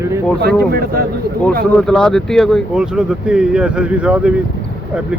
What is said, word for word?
Police ਨੂੰ police ਨੂੰ ਇਤਲਾਹ ਦਿੱਤੀ ਹੈ ਕੋਈ? ਪੁਲਿਸ ਨੂੰ ਦਿੱਤੀ ਐਸ ਐਸ ਪੀ ਸਾਹਿਬ ਦੇ ਵੀ ਐਪਲੀਕੇਸ਼ਨ